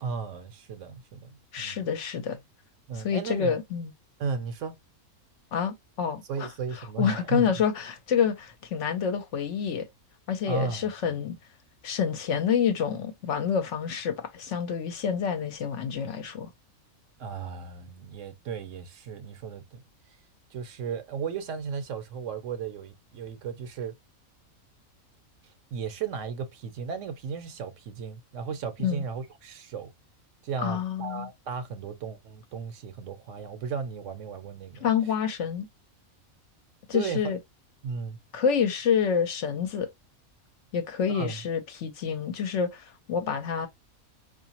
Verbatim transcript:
啊，是的，是的，嗯是的，是的，嗯，所以哎，那你，这个，嗯。嗯，你说，啊，哦，所以所以什么？我刚想说这个挺难得的回忆，而且也是啊，很省钱的一种玩乐方式吧，相对于现在那些玩具来说。啊，也对，也是你说的对，就是呃我又想起来小时候玩过的有一有一个，就是也是拿一个皮筋，但那个皮筋是小皮筋，然后小皮筋，嗯然后用手这样搭啊，搭很多东东西，很多花样。我不知道你玩没玩过那个？翻花绳就对，好，是嗯可以是绳子，也可以嗯是皮筋，就是我把它